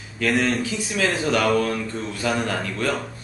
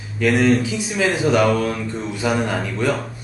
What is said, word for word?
얘는 킹스맨에서 나온 그 우산은 아니고요.